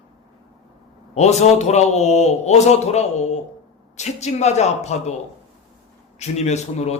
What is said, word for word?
어서 돌아오, 어서 돌아오. 채찍 맞아 아파도 주님의 손으로